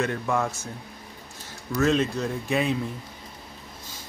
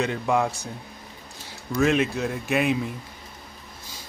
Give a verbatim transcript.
good at boxing, really good at gaming,